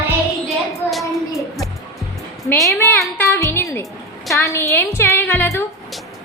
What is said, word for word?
మేమే అంతా వినింది, కానీ ఏం చేయగలదు?